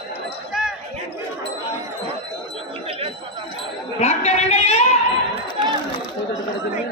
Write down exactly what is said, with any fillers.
doctor Rangayya